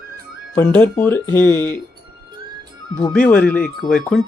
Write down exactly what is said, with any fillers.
पंढरपूर हे भूमीवरील एक वैकुंठ